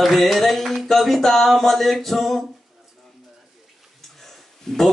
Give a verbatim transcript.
धेरै कविता म लेख्छु।